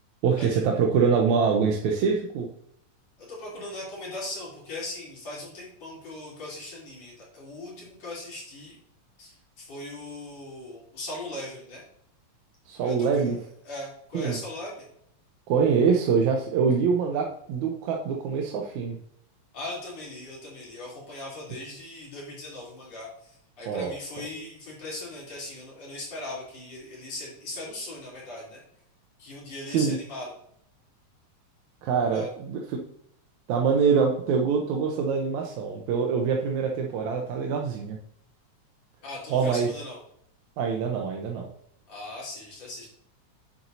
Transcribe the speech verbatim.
Por quê? Você está procurando alguma, algo em específico? Eu tô procurando recomendação, porque assim, faz um tempão que eu, que eu assisto anime, tá? O último que eu assisti foi o, o Solo Leveling, né? Aí eu Solo tô, com- Leveling? é, conhece Hum, Solo Leveling? conheço, eu já eu li o mangá do, ca- do começo ao fim. Ah, eu também li, eu também li. Eu acompanhava desde dois mil e dezenove o mangá. Aí pra mim Ó, ó. foi, foi impressionante, assim, eu não, eu não esperava que ele ia ser. Isso era um sonho, na verdade, né? Que um dia ele ia ser Sim, animado. cara, Ah, tá maneiro, eu go- tô gostando da animação. Eu, eu vi a primeira temporada, tá legalzinha. ah, tu não Ó, viu a segunda, mas não? ainda não, ainda não. Ah, assista, assista.